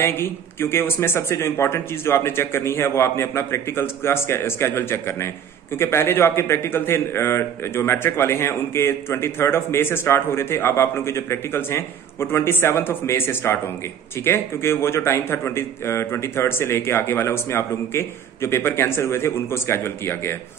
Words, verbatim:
आएगी, क्योंकि उसमें सबसे जो इंपॉर्टेंट चीज जो आपने चेक करनी है वो आपने अपना प्रैक्टिकल का स्केड्यूल चेक करना है। क्योंकि पहले जो आपके प्रैक्टिकल थे जो मैट्रिक वाले हैं उनके ट्वेंटी थर्ड ऑफ मई से स्टार्ट हो रहे थे, अब आप लोगों के जो प्रैक्टिकल्स हैं वो ट्वेंटी सेवंथ ऑफ मई से स्टार्ट होंगे, ठीक है। क्योंकि वो जो टाइम था ट्वेंटी ट्वेंटी थर्ड से लेके आगे वाला, उसमें आप लोगों के जो पेपर कैंसिल हुए थे उनको स्केड्यूल किया गया है।